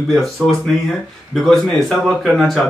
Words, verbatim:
भी अफसोस नहीं है, बिकॉज मैं ऐसा वर्क करना चाहता